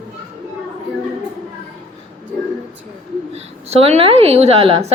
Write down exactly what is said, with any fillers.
समझ में आई उजाला?